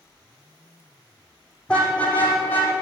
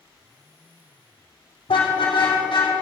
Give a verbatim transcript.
(no speech)